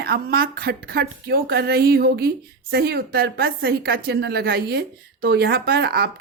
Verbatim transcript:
अम्मा खटखट क्यों कर रही होगी? सही उत्तर पर सही का चिन्ह लगाइए। तो यहाँ पर आप